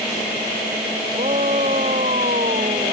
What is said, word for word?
(no speech)